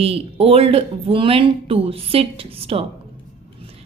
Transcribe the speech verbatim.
the old woman to sit stop.